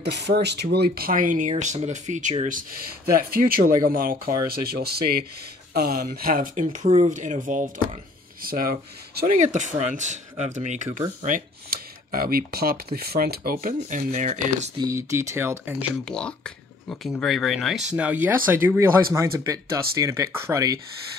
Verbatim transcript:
the first to really pioneer some of the features that future LEGO model cars, as you'll see, um, have improved and evolved on. So, starting at the front of the Mini Cooper, right, uh, we pop the front open, and there is the detailed engine block, looking very, very nice. Now, yes, I do realize mine's a bit dusty and a bit cruddy,